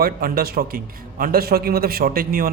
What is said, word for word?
under stocking under stocking मतलब shortage नहीं होना